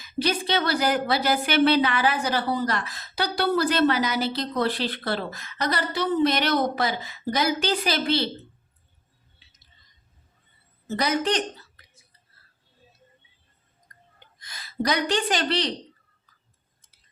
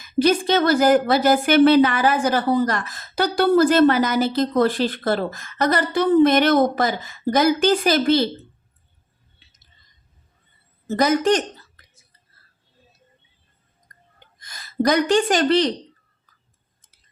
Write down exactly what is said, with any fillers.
जिसके वजह से मैं नाराज़ रहूँगा तो तुम मुझे मनाने की कोशिश करो। अगर तुम मेरे ऊपर गलती से भी गलती गलती से भी